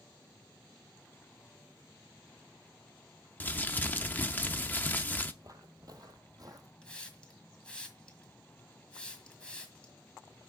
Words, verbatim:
(no speech)